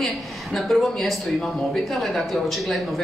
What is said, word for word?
Na prvom mjestu ima mobitele, dakle očigledno